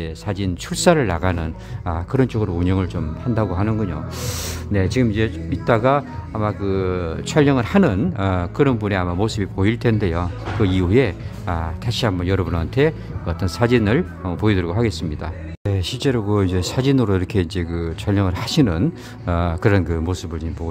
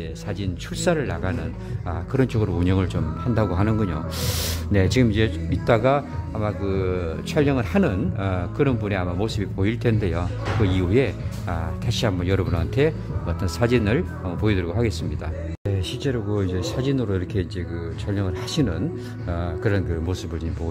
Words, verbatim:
사진 출사를 나가는 아, 그런 쪽으로 운영을 좀 한다고 하는군요. 네, 지금 이제 이따가 아마 그 촬영을 하는 어, 그런 분의 아마 모습이 보일 텐데요. 그 이후에 아, 다시 한번 여러분한테 어떤 사진을 어, 보여드리도록 하겠습니다. 네, 실제로 그 이제 사진으로 이렇게 이제 그 촬영을 하시는 어, 그런 그 모습을 보고